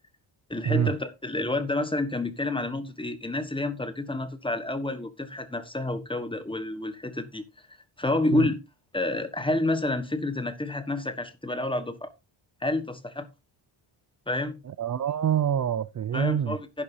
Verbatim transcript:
الحته امم. بتاع الواد ده مثلا كان بيتكلم على نقطه ايه، الناس اللي هي متارجته انها تطلع الاول وبتفحت نفسها وكوده وال- والحتت دي. فهو امم. بيقول آه، هل مثلا فكره انك تفحت نفسك عشان تبقى الاول على الدفعه، هل تستحق؟ فاهم؟ اه، فاهم. فهو فهمت. بيتكلم